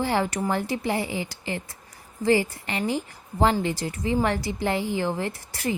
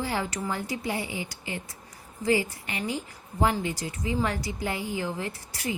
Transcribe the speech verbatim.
you have to multiply it, it with any one digit. We multiply here with three.